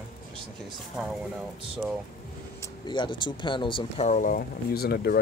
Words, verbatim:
just in case the power went out. So we got the two panels in parallel. I'm using a direct